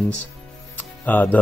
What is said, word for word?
Uh, the